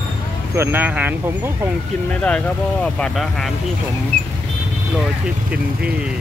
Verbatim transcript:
ส่วนอาหารผมก็คงกินไม่ได้ครับเพราะว่าบัตรอาหารที่ผมโลชิปกินที่